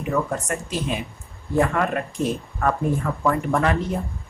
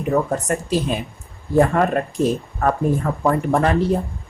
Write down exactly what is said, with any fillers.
Draw कर सकते हैं। यहाँ रख के आपने यहाँ पॉइंट बना लिया।